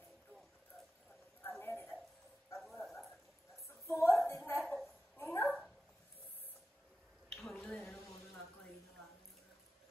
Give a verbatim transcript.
ಹನ್ನೆರಡಿದೆ, ಹದಿಮೂರಲ್ಲ, four ತಿಂದೆ ನೀನು. ಒಂದು ಎರಡು ಮೂರು ನಾಲ್ಕು ಐದು ಆರು